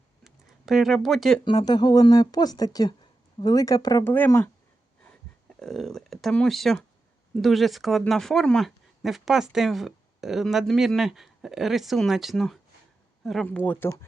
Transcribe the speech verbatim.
При роботі над оголеною постаттю велика проблема, тому що дуже складна форма, не впасти в надмірну рисуночну роботу.